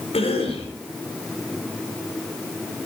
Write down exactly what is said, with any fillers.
(no speech)